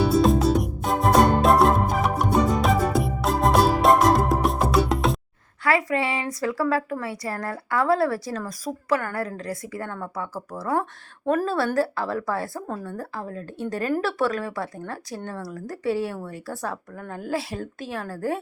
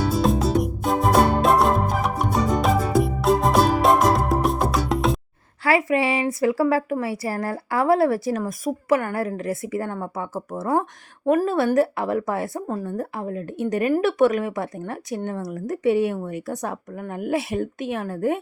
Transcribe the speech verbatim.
Hi friends, welcome back to my channel. அவலை வச்சு நம்ம சூப்பரான ரெண்டு ரெசிபி தான் நம்ம பார்க்க போகிறோம். ஒன்று வந்து அவல் பாயசம், ஒன்று வந்து அவலடு. இந்த ரெண்டு பொருளுமே பார்த்திங்கன்னா சின்னவங்கலேருந்து பெரியவங்க வரைக்கும் சாப்பிட்லாம். நல்ல ஹெல்த்தியானது.